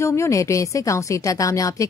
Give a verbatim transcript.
မြို့နယ်တွင်စစ်ကောင်စီတပ်သားများပစ်